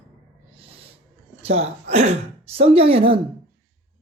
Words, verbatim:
자, 성경에는